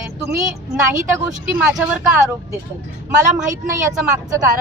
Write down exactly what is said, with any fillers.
तुम्ही नाही त्या गोष्टी माझ्यावर का आरोप देताय? मला माहित नाही याचं मागचं कारण